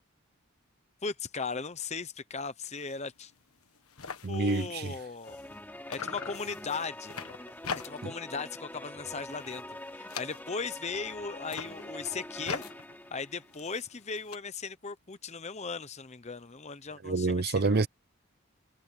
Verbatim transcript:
Putz, cara, não sei explicar pra você. Era Mirk. tipo. É de uma comunidade. É de uma comunidade, você colocava as mensagens lá dentro. Aí depois veio aí o I C Q. Aí depois que veio o M S N com o Orkut no mesmo ano, se eu não me engano. No mesmo ano já Eu lançou o lembro só da M S N. minha